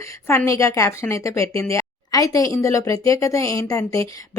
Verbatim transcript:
ఫన్నీగా క్యాప్షన్ అయితే పెట్టింది. అయితే ఇందులో ప్రత్యేకత ఏంటంటే